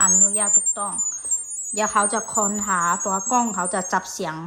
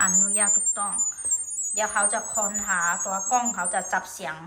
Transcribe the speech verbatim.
อนุญาตถูกต้องเดี๋ยวเขาจะค้นหาตัวกล้องเขาจะจับเสียง